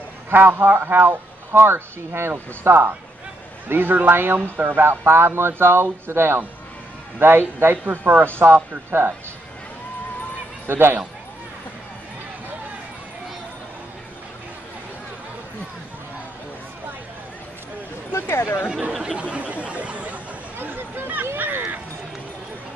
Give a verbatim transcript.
how har how harsh she handles the stock. These are lambs. They're about five months old. Sit down. They they prefer a softer touch. Sit down. Look at her.